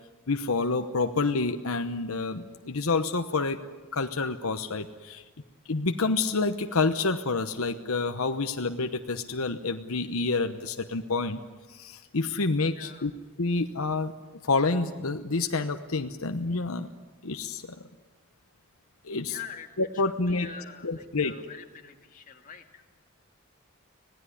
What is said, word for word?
we follow properly, and uh, it is also for a cultural cause, right? It, it becomes like a culture for us, like uh, how we celebrate a festival every year at the certain point. If we make if we are following the, these kind of things, then yeah, it's uh, it's Yeah, it, that it what should be makes uh, us like uh, great. very beneficial, right?